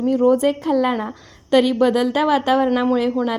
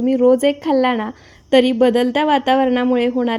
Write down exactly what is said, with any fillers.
तुम्ही रोज एक खाल्ला ना तरी बदलत्या वातावरणामुळे होणार